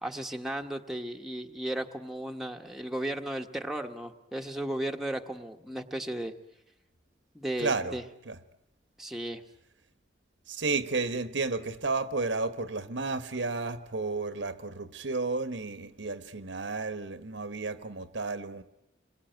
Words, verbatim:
asesinándote y, y- y era como una, el gobierno del terror, ¿no? Ese su gobierno era como una especie de, de, Claro, de, claro. sí, Sí, que entiendo que estaba apoderado por las mafias, por la corrupción y, y al final no había como tal un,